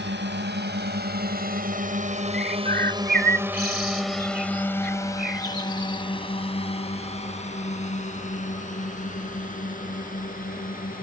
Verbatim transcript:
(no speech)